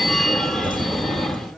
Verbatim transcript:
(no speech)